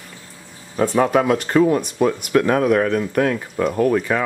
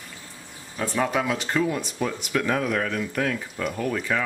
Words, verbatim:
That's not that much coolant split, spitting out of there, I didn't think, but holy cow.